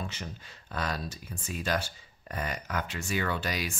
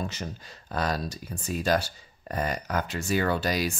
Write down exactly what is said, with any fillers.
function, and you can see that uh, after zero days